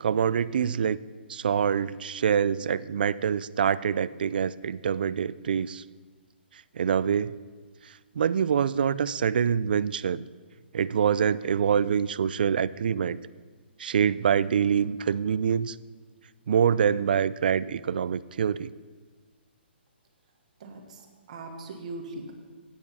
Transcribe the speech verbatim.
Commodities like salt, shells, and metal started acting as intermediaries. In a way, money was not a sudden invention, it was an evolving social agreement shaped by daily inconvenience more than by grand economic theory. That's absolutely